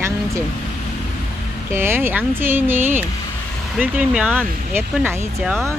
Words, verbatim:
양진. 이렇게 양진이 물들면 예쁜 아이죠.